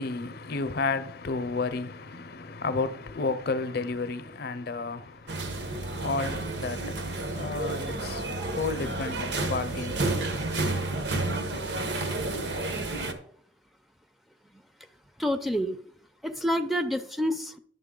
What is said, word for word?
You had to worry about vocal delivery and uh, all that. Uh, it's whole different ballgame. Totally. It's like the difference